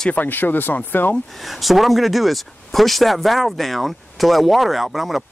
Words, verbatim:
see if I can show this on film. So what I'm going to do is push that valve down to let water out, but I'm going to